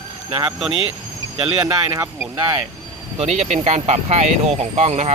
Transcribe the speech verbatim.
นะครับตัวนี้จะเลื่อนได้นะครับหมุนได้ตัวนี้จะเป็นการปรับค่า ไอ เอส โอ ของกล้องนะครับ